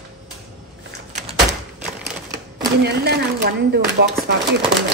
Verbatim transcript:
ಇದನ್ನೆಲ್ಲ ನಾನು ಒಂದು ಬಾಕ್ಸ್ ಹಾಕಿ ಇಟ್ಕೊಂಡೆ.